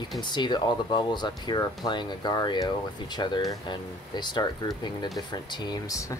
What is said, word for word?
You can see that all the bubbles up here are playing Agar.io with each other, and they start grouping into different teams.